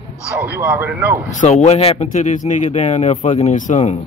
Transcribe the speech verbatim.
So you already know. So what happened to this nigga down there fucking his son?